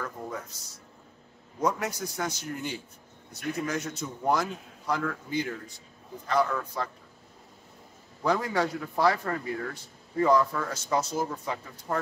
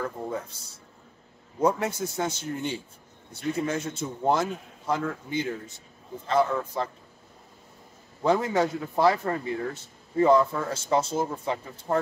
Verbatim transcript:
vertical lifts. What makes this sensor unique is we can measure to one hundred meters without a reflector. When we measure to five hundred meters, we offer a special reflective target.